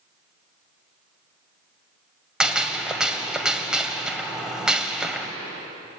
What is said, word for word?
(no speech)